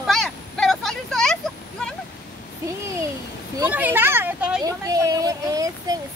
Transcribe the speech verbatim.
Vaya, pero solo hizo eso. Sí, sí. ¿Cómo si nada? Entonces yo me que es